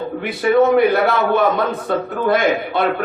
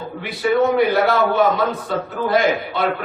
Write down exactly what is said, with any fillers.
विषयों में लगा हुआ मन शत्रु है और